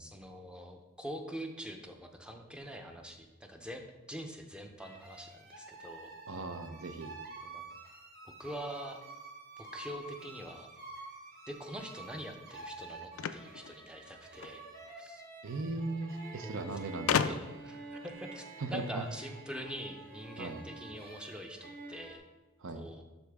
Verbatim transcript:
その、航空宇宙とはまた関係ない話、なんか全、人生全般の話なんですけど、ああ、ぜひ。僕は目標的には、で、この人何やってる人なのっていう人になりたくて、えー、え、それはなんでなんだろう。なんかシンプルに人間的に面白い人って、はい。こう、